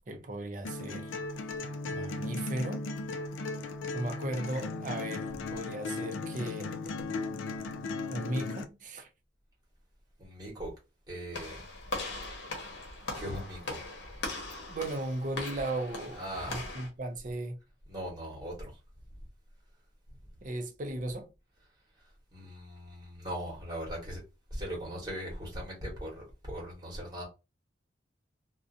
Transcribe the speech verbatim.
que podría ser mamífero. No me acuerdo. A ver, podría ser que un mico. Un mico. Eh, ¿Qué es un mico? Bueno, un gorila o Ah, un chimpancé. no, no, otro. ¿Es peligroso? Mm, no, la verdad que se, se le conoce justamente por, por no ser nada.